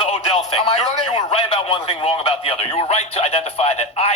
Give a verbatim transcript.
The Odell thing. You were right about one thing, wrong about the other. You were right to identify that I